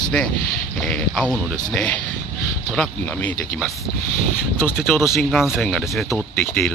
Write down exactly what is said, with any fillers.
ですね、えー、青のですねトラックが見えてきます。そしてちょうど新幹線がですね通ってきている